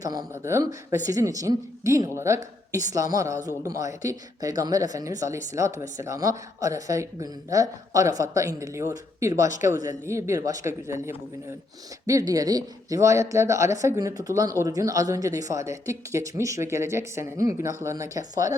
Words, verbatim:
tamamladım ve sizin için din olarak İslam'a razı oldum ayeti Peygamber Efendimiz Aleyhisselatü Vesselam'a Arefe gününde Arafat'ta indiriliyor. Bir başka özelliği, bir başka güzelliği bugünün. Bir diğeri rivayetlerde Arefe günü tutulan orucun az önce de ifade ettik. Geçmiş ve gelecek senenin günahlarına kefaret